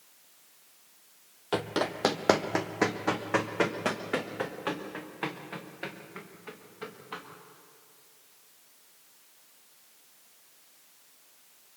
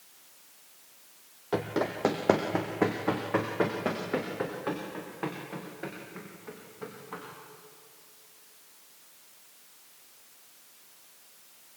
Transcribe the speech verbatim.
(no speech)